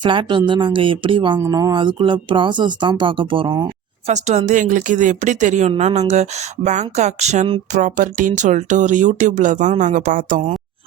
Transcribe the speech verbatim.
Flat வந்து நாங்கள் எப்படி வாங்கினோம், அதுக்குள்ளே ப்ராசஸ் தான் பார்க்க போகிறோம். ஃபஸ்ட்டு வந்து எங்களுக்கு இது எப்படி தெரியும்னா, நாங்கள் பேங்க் ஆக்ஷன் ப்ராப்பர்ட்டின்னு சொல்லிட்டு ஒரு யூடியூப்பில் தான் நாங்கள் பார்த்தோம்.